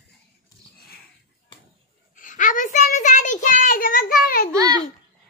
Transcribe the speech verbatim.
अब सनु साडी खेळायचं बघ घर दीदी